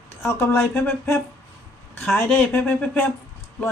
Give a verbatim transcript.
เอากำไรแพบๆขายได้แพบๆ